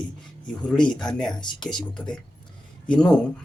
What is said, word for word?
ಈ ಹುರುಳಿ ಧಾನ್ಯ ಸಿಕ್ಕೇ ಸಿಗುತ್ತದೆ. ಇನ್ನು